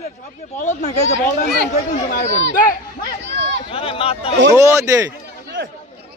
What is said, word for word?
ও দে